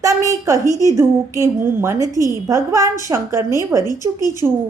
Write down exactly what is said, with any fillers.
તમે કહી દીધું કે હું મનથી ભગવાન શંકરને વરી ચૂકી છું.